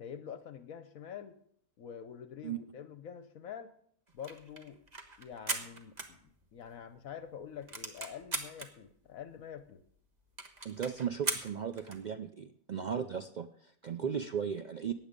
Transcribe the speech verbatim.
سايب له اصلا الجهه الشمال ورودريجو سايب له الجهه الشمال برضو، يعني يعني مش عارف اقول لك ايه، اقل ما يكون اقل ما يكون. انت يا اسطى ما شفتش النهارده كان بيعمل ايه؟ النهارده يا اسطى كان كل شويه الاقيه